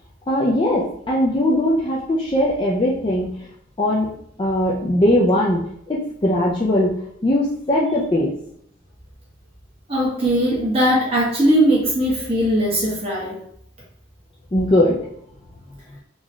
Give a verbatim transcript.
Uh, yes, and you don't have to share everything on uh, day one. It's gradual. You set the pace. Okay, that actually makes me feel less afraid. Good.